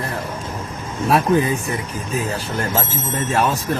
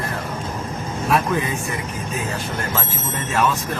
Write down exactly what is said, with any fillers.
মাকুই হয়েছে আর কি, আসলে বাচ্চা ফুটাই দিয়ে আওয়াজ করে